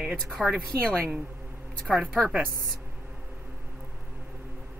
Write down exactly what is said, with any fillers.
It's a card of healing. It's a card of purpose.